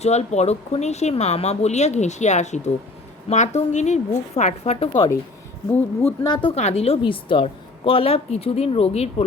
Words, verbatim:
জল পরক্ষণেই সে মামা বলিয়া ঘেঁষিয়া আসিত। মাতঙ্গিনীর বুক ফাটফাটো করে, ভূতনাথও কাঁদিল বিস্তর। কলাপ কিছুদিন রোগীর